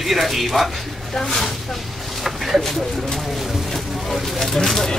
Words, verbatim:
Kira Ivan.